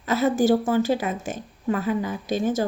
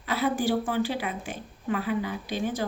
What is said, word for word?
আহাদ দৃঢ় কণ্ঠে ডাক দেয়। মাহার নাক টেনে